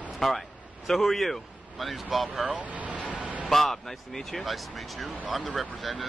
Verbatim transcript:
All right. So who are you? My name is Bob Harrell. Bob, nice to meet you. Nice to meet you. I'm the representative